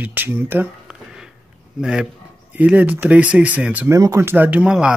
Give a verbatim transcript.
de tinta, né? Ele é de três mil e seiscentos, mesma quantidade de uma lata.